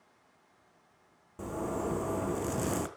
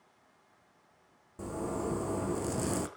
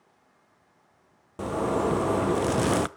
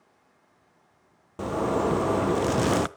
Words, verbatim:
(no speech)